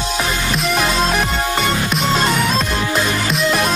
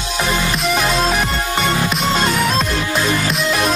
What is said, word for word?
(no speech)